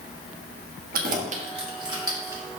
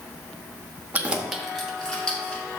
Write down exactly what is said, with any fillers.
(no speech)